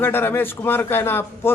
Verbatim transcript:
రమేష్ కుమార్ ఆయన